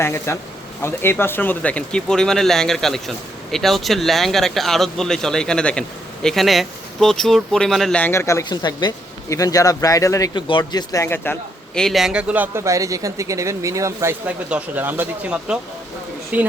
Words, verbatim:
লেহেঙ্গা চান আমাদের এই পাঁচটার মধ্যে দেখেন কি পরিমাণে লেহেঙ্গার কালেকশন। এটা হচ্ছে লেহেঙ্গার একটা আড়ত বললেই চলে। এখানে দেখেন এখানে প্রচুর পরিমাণে লেহেঙ্গার কালেকশন থাকবে। ইভেন যারা ব্রাইডালের একটু গর্জিয়াস লেহেঙ্গা চান এই লেহেঙ্গাগুলো আপনার বাইরে যেখান থেকে নেবেন মিনিমাম প্রাইস লাগবে দশ হাজার, আমরা দিচ্ছি মাত্র তিন